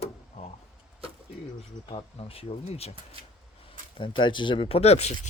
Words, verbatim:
O. I już wypadł nam silowniczek. Pamiętajcie, żeby podeprzeć